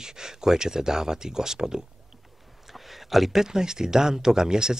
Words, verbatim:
koje ćete davati Gospodu. Ali petnaesti dan toga mjeseca